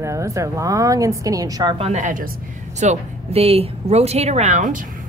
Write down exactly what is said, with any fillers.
Those are long and skinny and sharp on the edges. So they rotate around